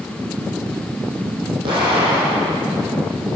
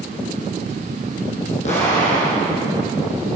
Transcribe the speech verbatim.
(no speech)